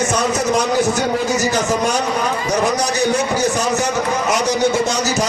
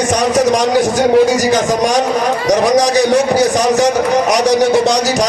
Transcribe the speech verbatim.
सांसद माननीय सुशील मोदी जी का सम्मान दरभंगा के लोकप्रिय सांसद आदरणीय गोपाल जी